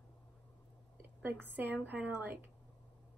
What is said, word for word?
like Sam kind of like